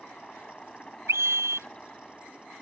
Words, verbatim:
(no speech)